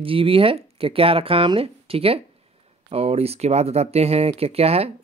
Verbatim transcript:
GB है, क्या क्या रखा है हमने, ठीक है। और इसके बाद बताते हैं क्या क्या है।